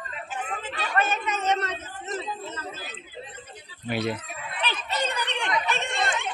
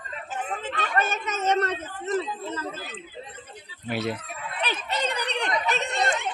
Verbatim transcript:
এই যে